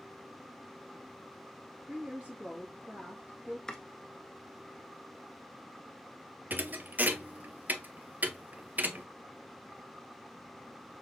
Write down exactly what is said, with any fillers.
Three years ago, Kraft booked